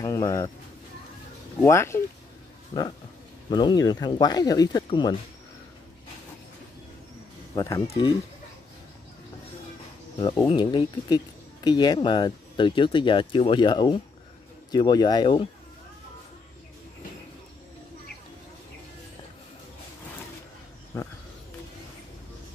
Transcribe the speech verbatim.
thăng mà quái đó, mình uống nhiều đường thăng quái theo ý thích của mình, và thậm chí là uống những cái cái cái cái dáng mà từ trước tới giờ chưa bao giờ uống, chưa bao giờ ai uống. Đó.